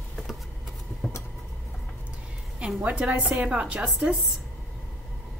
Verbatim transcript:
And what did I say about justice?